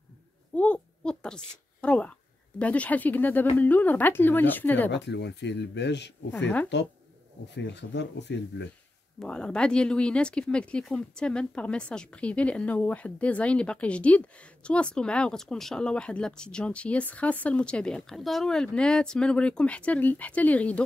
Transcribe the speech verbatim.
والطرز روعه. دابا هادو شحال فيه قلنا دابا من اللون؟ اربعه الالوان اللي شفنا دابا. اربعه الالوان، فيه البيج وفيه أه. الطوب وفيه الخضر وفيه البلو. فوالا اربعه ديال اللوينات. كيف ما قلت لكم الثمن باغ ميساج بريفي لانه واحد الديزاين اللي باقي جديد. تواصلوا معاه وغتكون ان شاء الله واحد لا بتيت جونتييس خاصه لمتابعي القناه. ضروري البنات ما نوريكم حتى حتى لي غيدو